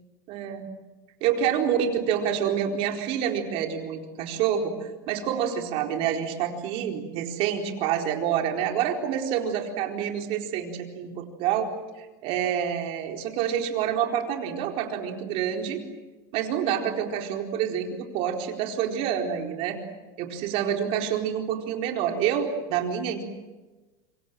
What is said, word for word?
É. Eu quero muito ter um cachorro. Minha, minha filha me pede muito cachorro, mas como você sabe, né? A gente está aqui recente, quase agora, né? Agora começamos a ficar menos recente aqui em Portugal. É, só que a gente mora num apartamento. É um apartamento grande, mas não dá para ter um cachorro, por exemplo, do porte da sua Diana aí, né? Eu precisava de um cachorrinho um pouquinho menor. Eu, na minha